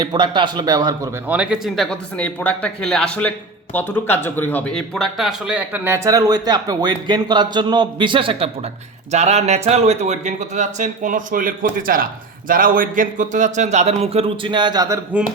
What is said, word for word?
এই প্রোডাক্টটা আসলে ব্যবহার করবেন। অনেকে চিন্তা করতেছেন এই প্রোডাক্টটা খেলে আসলে কতটুকু কার্যকরী হবে। এই প্রোডাক্টটা আসলে একটা ন্যাচারাল ওয়েতে আপনি ওয়েট গেইন করার জন্য বিশেষ একটা প্রোডাক্ট। যারা ন্যাচারাল ওয়েতে ওয়েট গেইন করতে যাচ্ছেন কোনো শরীরের ক্ষতি ছাড়া, যারা ওয়েট গেইন করতে যাচ্ছেন, যাদের মুখে রুচি নেয়, যাদের ঘুম